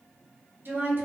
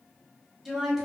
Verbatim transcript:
July